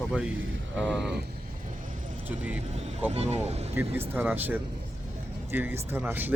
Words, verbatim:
সবাই যদি কখনো কিরগিজস্তান আসেন, কিরগিজস্তান আসলে